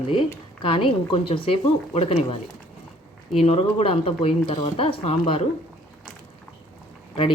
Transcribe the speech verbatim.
కానీ ఇంకొంచెం సేపు ఉడకనివ్వాలి. ఈ నొరగ కూడా అంతా పోయిన తర్వాత సాంబారు